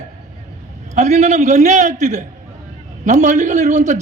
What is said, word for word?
ಅದರಿಂದ ನಮ್ಗೆ ಅನ್ಯಾಯ ಆಗ್ತಿದೆ. ನಮ್ಮ ಹಳ್ಳಿಗಳಿರುವಂಥ